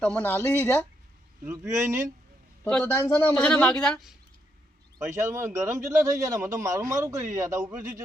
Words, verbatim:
તમને આલે હીરા રૂપિયો નહીં તો તો દાન છે ને માગી જા પૈસા મને ગરમ કેટલા થઈ જાય ને મને તો મારું મારું કરી જતા ઉપરથી